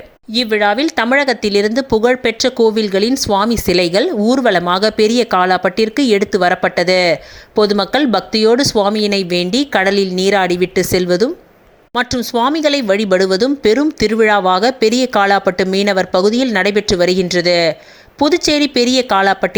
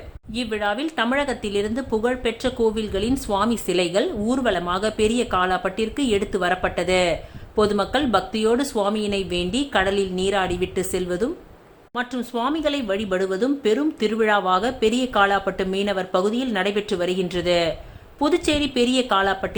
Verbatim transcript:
இவ்விழாவில் தமிழகத்திலிருந்து புகழ்பெற்ற கோவில்களின் சுவாமி சிலைகள் ஊர்வலமாக பெரிய காலாப்பட்டிற்கு எடுத்து வரப்பட்டது. பொதுமக்கள் பக்தியோடு சுவாமியினை வேண்டி கடலில் நீராடிவிட்டு செல்வதும் மற்றும் சுவாமிகளை வழிபடுவதும் பெரும் திருவிழாவாக பெரிய காலாப்பட்டு மீனவர் பகுதியில் நடைபெற்று வருகின்றது. புதுச்சேரி பெரிய காலாப்பட்டி